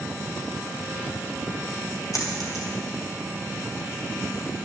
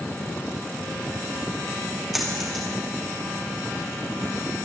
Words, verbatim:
(no speech)